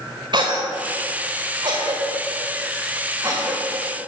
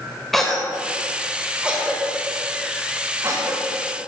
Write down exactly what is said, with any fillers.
(no speech)